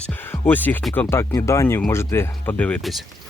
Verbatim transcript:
Ось їхні контактні дані, можете подивитись.